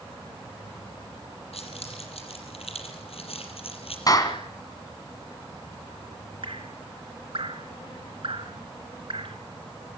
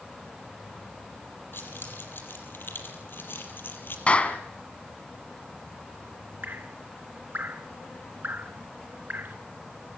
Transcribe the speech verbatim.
(no speech)